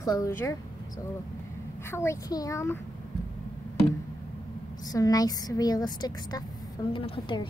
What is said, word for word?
closure. So Helicam. Some nice realistic stuff. I'm gonna put their